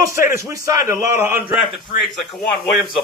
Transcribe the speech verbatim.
I'll say this, we signed a lot of undrafted free agents like Kawan Williams,